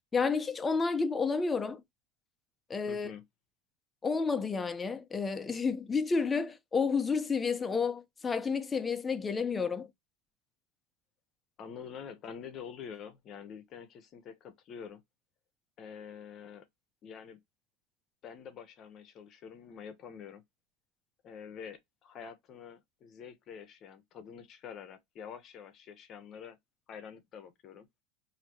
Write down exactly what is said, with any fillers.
Yani, hiç onlar gibi olamıyorum. Hı Eee, hı. olmadı yani. Eee, bir türlü o huzur seviyesine, o sakinlik seviyesine gelemiyorum. Anladım, evet. Bende de oluyor. Yani dediklerine kesinlikle katılıyorum. Ee, yani ben de başarmaya çalışıyorum ama yapamıyorum. Ee, ve hayatını zevkle yaşayan, tadını çıkararak, yavaş yavaş yaşayanlara hayranlıkla bakıyorum.